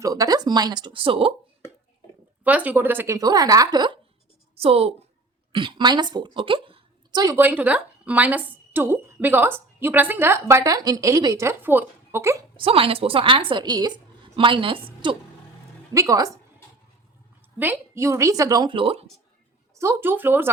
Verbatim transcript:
floor, that is minus two. So first you go to the second floor, and after, so minus four, okay. So you're going to the minus two because you're pressing the button in elevator four, okay. So minus four. So answer is minus two, because when you reach the ground floor, so two floors are